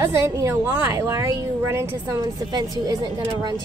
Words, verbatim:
Doesn't, you know, why? Why are you running to someone's defense who isn't going to run to